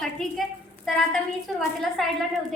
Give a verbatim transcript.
ठीक आहे. तर आता मी सुरुवातीला साईडला ठेवते.